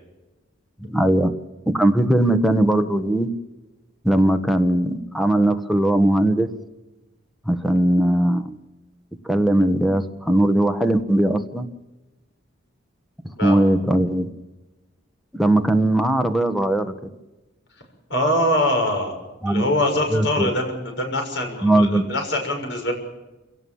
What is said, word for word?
ايوه، وكان في فيلم تاني برضه ليه لما كان عمل نفسه اللي هو مهندس عشان آه، يتكلم اللي هي سبحان النور دي، هو حلم بيها اصلا. اسمه ايه اه طيب؟ لما كان معاه عربية صغيرة كده. اه اللي هو ظرف طارق، ده من ده من احسن اه من بالظبط. احسن افلام بالنسبه لي.